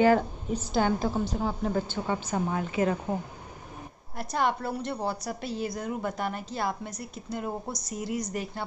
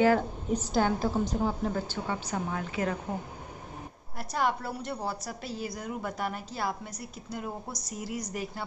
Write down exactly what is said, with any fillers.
यार इस टाइम तो कम से कम अपने बच्चों को आप संभाल के रखो। अच्छा, आप लोग मुझे व्हाट्सएप पे ये ज़रूर बताना कि आप में से कितने लोगों को सीरीज़ देखना